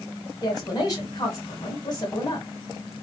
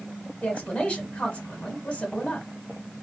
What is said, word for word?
The explanation, consequently, was simple enough.